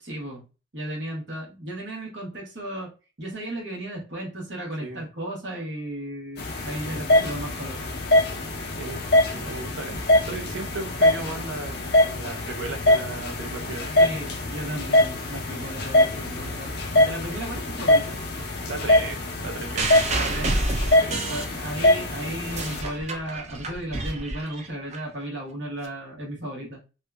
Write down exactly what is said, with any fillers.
Sí, po, ya tenían, ta- ya tenían el contexto, ya sabían lo que venía después, entonces era Sí, conectar cosas y ahí ver lo más probable. sí, sí, me gusta. Soy siempre un cariño más la, las precuelas que la trilogía. Sí, yo también, las películas de de la película, ¿cuál es tu favorita? La tres, la tres. Ahí, ahí mi favorita, a pesar de que la tres es muy buena, me gusta la neta, para mí la uno es, la, es mi favorita.